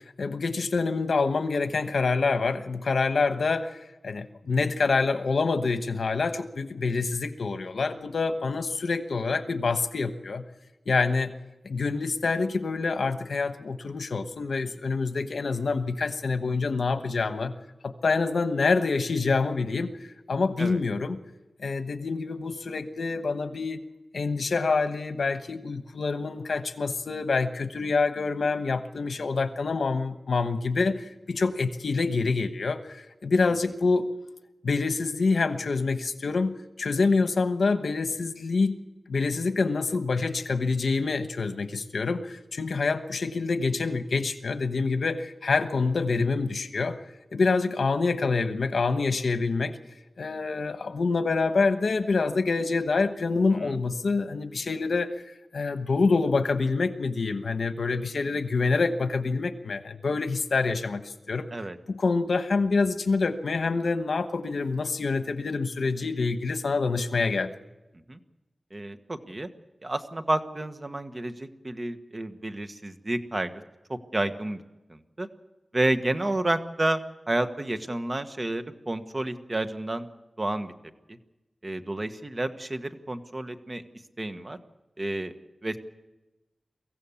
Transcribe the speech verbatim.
Eee, bu geçiş döneminde almam gereken kararlar var. Bu kararlar da, hani, net kararlar olamadığı için hâlâ çok büyük bir belirsizlik doğuruyorlar. Bu da bana sürekli olarak bir baskı yapıyor. Yani, gönül isterdi ki, böyle, artık hayatım oturmuş olsun ve üs önümüzdeki en azından birkaç sene boyunca ne yapacağımı, hatta en azından nerede yaşayacağımı bileyim ama Evet. bilmiyorum. Eee, dediğim gibi bu sürekli bana bir endişe hâli, belki uykularımın kaçması, belki kötü rüya görmem, yaptığım işe odaklanamam mam gibi birçok etkiyle geri geliyor. E, birazcık bu belirsizliği hem çözmek istiyorum, çözemiyorsam da belirsizliği belirsizlikle nasıl başa çıkabileceğimi çözmek istiyorum. Çünkü hayat bu şekilde geçemi geçmiyor. Dediğim gibi her konuda verimim düşüyor. E, birazcık anı yakalayabilmek, anı yaşayabilmek, eee, a bununla beraber de biraz da geleceğe dair planımın Hıı. olması, hani, bir şeylere, eee, dolu dolu bakabilmek mi diyeyim, hani, böyle, bir şeylere güvenerek bakabilmek mi? Hani, böyle hisler yaşamak istiyorum. Evet. Bu konuda hem biraz içimi dökmeye hem de ne yapabilirim, nasıl yönetebilirim süreciyle ilgili sana danışmaya geldim. Hı hı. Eee, çok iyi. Ya, aslında baktığın zaman gelecek belir eee, belirsizliği kaygısı çok yaygın bir sıkıntı ve genel olarak da hayatta yaşanılan şeyleri kontrol ihtiyacından doğan bir tepki. Eee, dolayısıyla bir şeyleri kontrol etme isteğin var, eee, ve